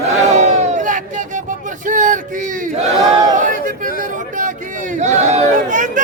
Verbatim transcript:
इलाके के बब्बर शेर की, दीपेंद्र हुड्डा की।